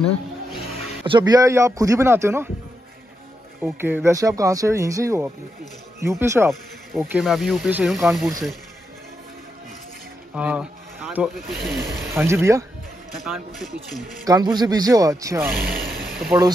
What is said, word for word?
अच्छा भैया ये आप खुद ही बनाते हो ना? ओके, वैसे आप कहाँ से हो? यहीं से ही हो आप? यूपी से आप? ओके, मैं अभी यूपी से हूँ, कानपुर से। हाँ तो हाँ जी भैया, कानपुर से पीछे कानपुर से पीछे हो? अच्छा, तो पड़ोस